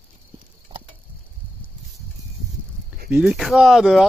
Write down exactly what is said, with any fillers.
Il est crade, hein.